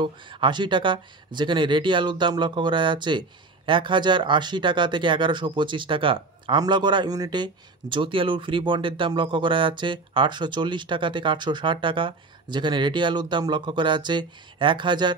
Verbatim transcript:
আশি টাকা, যেখানে রেটি আলুর দাম লক্ষ্য করা যাচ্ছে এক হাজার আশি টাকা থেকে এগারোশো পঁচিশ টাকা। আমলাগড়া ইউনিটে জ্যোতি আলুর ফ্রি বন্ডের দাম লক্ষ্য করা যাচ্ছে আটশো চল্লিশ টাকা থেকে আটশো ষাট টাকা, যেখানে রেটি আলুর দাম লক্ষ্য করা যাচ্ছে এক হাজার